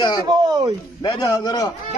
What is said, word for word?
Boy! Leda, ngero.